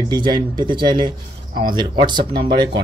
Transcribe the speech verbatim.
design পেতে চাইলে আমাদের হোয়াটসঅ্যাপ নাম্বারে